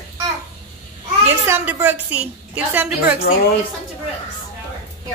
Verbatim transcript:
Give some to Brooksy. Give some to Brooksy. Give some to Brooks.